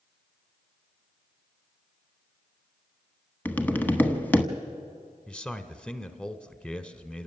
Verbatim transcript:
Besides, the thing that holds the gas is made